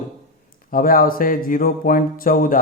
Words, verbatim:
હવે આવશે zero point ચૌદ